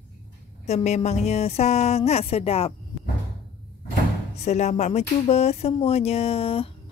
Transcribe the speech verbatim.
Memangnya sangat sedap. Selamat mencuba semuanya.